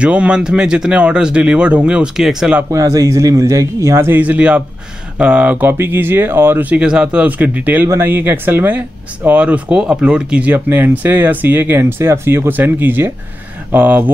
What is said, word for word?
जो मंथ में जितने ऑर्डर्स डिलीवर्ड होंगे उसकी एक्सेल आपको यहाँ से इजीली मिल जाएगी। यहाँ से इजीली आप कॉपी कीजिए और उसी के साथ उसकी डिटेल बनाइए एक्सेल में और उसको अपलोड कीजिए अपने एंड से या सीए के एंड से, आप सीए को सेंड कीजिए। वो